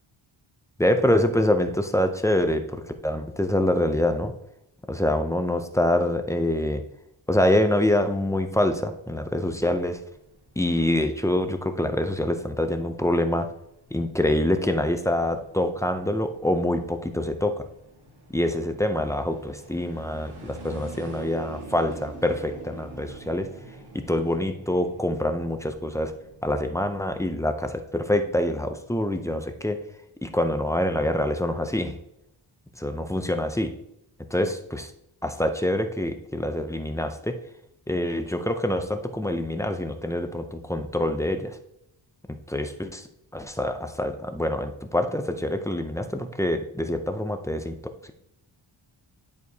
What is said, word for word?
Ve, pero ese pensamiento está chévere, porque realmente esa es la realidad, ¿no? O sea, uno no estar, eh, o sea, ahí hay una vida muy falsa en las redes sociales y de hecho yo creo que las redes sociales están trayendo un problema increíble que nadie está tocándolo o muy poquito se toca. Y es ese tema de la baja autoestima, las personas tienen una vida falsa, perfecta en las redes sociales y todo es bonito, compran muchas cosas a la semana y la casa es perfecta y el house tour y yo no sé qué. Y cuando no va a ver en la vida real eso no es así, eso no funciona así. Entonces, pues hasta chévere que, que las eliminaste. Eh, yo creo que no es tanto como eliminar, sino tener de pronto un control de ellas. Entonces, pues hasta, hasta, bueno, en tu parte hasta chévere que lo eliminaste porque de cierta forma te desintoxica.